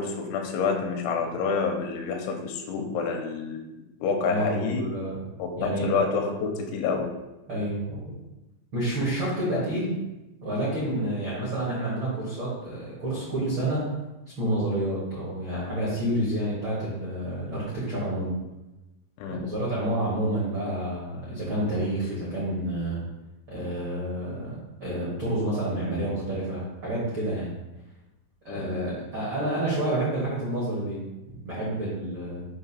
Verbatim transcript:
وفي نفس الوقت مش على دراية باللي بيحصل في السوق ولا الواقع آه، الحقيقي، وال وفي نفس يعني الوقت واخد كورس تقيل أوي. أيوه، مش مش شرط يبقى تقيل، ولكن يعني مثلا إحنا عندنا كورسات، كورس كل سنة اسمه نظريات، أو يعني حاجة سيريز يعني بتاعت الأركتكتشر عموما. إمم. نظريات عمارة عموما بقى، إذا كان تاريخ، إذا كان آه، آه، طرز مثلا معمارية مختلفة، حاجات كده يعني. آه، أنا أنا شوية بحب الحاجات النظري دي، بحب